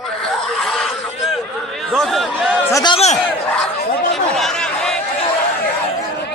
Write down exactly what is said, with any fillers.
सदा में